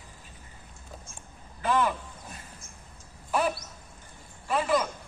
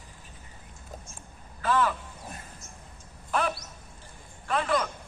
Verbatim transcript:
Down. Up. Control.